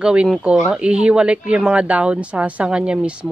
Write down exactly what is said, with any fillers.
Gawin ko, ihiwalay ko yung mga dahon sa sanga niya mismo.